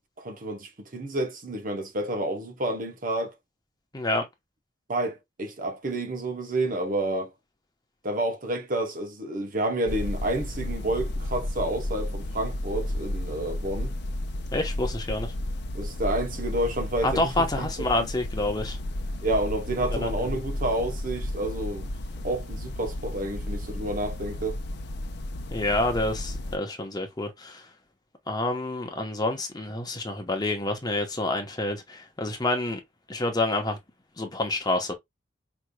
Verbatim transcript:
konnte man sich gut hinsetzen. Ich meine, das Wetter war auch super an dem Tag. Ja. War halt echt abgelegen so gesehen, aber da war auch direkt das, also wir haben ja den einzigen Wolkenkratzer außerhalb von Frankfurt in äh, Bonn. Echt? Wusste ich gar nicht. Das ist der einzige deutschlandweite. Ah doch, warte, hast du mal erzählt, glaube ich. Ja, und auf den hatte ja, man auch eine gute Aussicht, also auch ein super Spot eigentlich, wenn ich so drüber nachdenke. Ja, der ist, der ist schon sehr cool. Ähm, ansonsten muss ich noch überlegen, was mir jetzt so einfällt. Also ich meine, ich würde sagen einfach so Ponnstraße.